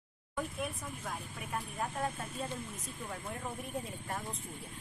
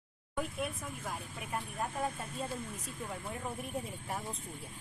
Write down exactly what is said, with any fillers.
Soy Elsa Olivares, precandidata a la alcaldía del municipio Balmores Rodríguez del estado Zulia.